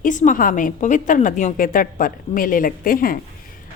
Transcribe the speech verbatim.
इस माह में पवित्र नदियों के तट पर मेले लगते हैं।